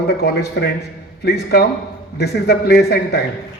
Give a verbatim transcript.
the college friends, please come. This is the place and time.